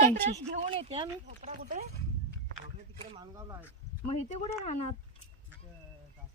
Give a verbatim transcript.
त्यांची घेऊन येते आम्ही. कुठे मग इथे कुठे राहणार?